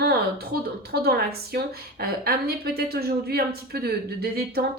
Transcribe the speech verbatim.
trop, trop dans l'action. Euh, amenez peut-être aujourd'hui un petit peu de, de, de détente